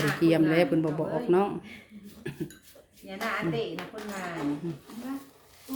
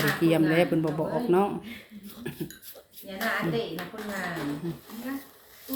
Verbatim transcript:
เกียมแล้วเพิ่นบ่บอกเนาะอย่าด่าเตะนะคนงาน